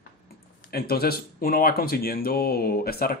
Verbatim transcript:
Entonces uno va consiguiendo esta